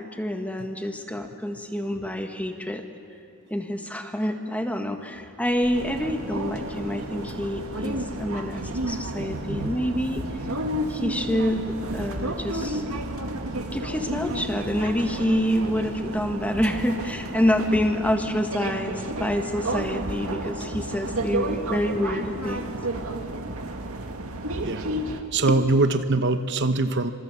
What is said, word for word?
character and then just got consumed by hatred in his heart. I don't know. I, I really don't like him. I think he is a menace to society, and maybe he should uh, just keep his mouth shut, and maybe he would have done better and not been ostracized by society because he says very, very weird things. Yeah. So you were talking about something from